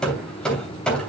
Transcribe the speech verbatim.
(no speech)